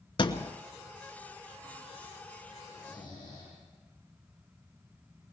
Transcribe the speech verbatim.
(no speech)